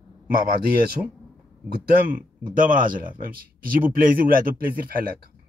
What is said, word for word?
مع بعضياتهم قدام قدام راجلها، فهمتي؟ كيجيبوا بليزير ولا عندهم بليزير بحال هكا.